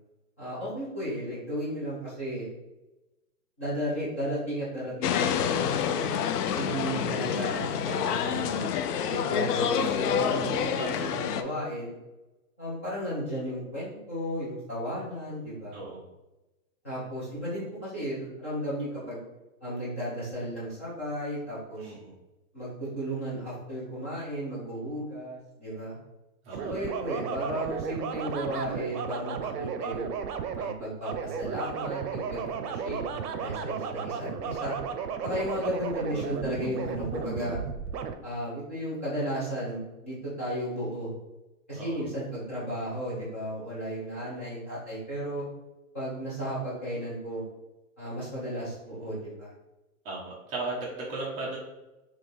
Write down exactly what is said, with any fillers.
Ah, okey po, eh, like gawin niyo lang kasi dadali darating at darating yung time na hindi talaga mapapagpaguran yung mga gawain. Um, parang nandiyan yung kuwento, yung tawanan, 'di ba? Oo. Tapos iba din po kasi, eh, ramdam niyo kapag, um, nagdadasal ng sabay tapos Mm. magtutulungan after kumain, maghuhugas, 'di ba? So ayun po, eh, parang simpleng gawain pero malaking tulong yung pagpapasalamat, yung pag-appreciate, respeto sa isa't isa. Saka yung mga gano'ng tradisyon talaga yung ano, kumbaga, um, ito yung kadalasan dito tayo buo. Kasi Oo. minsan 'pag trabaho, 'di ba, wala yung nanay, tatay, pero 'pag nasa hapagkainan po, ah, mas madalas buo, 'di ba? Tama, tsaka dagdag ko lang pala